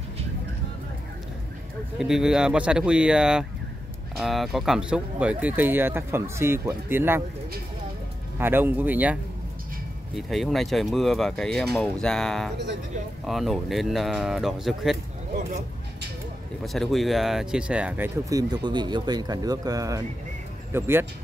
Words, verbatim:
Thì vì Bonsai Đức Huy à, à, có cảm xúc với cái cây tác phẩm si của anh Tiến Năng, Hà Đông quý vị nhé. Thì thấy hôm nay trời mưa và cái màu da nổi lên đỏ rực hết. Thì Bonsai Đức Huy uh, chia sẻ cái thước phim cho quý vị yêu cây cả nước uh, được biết.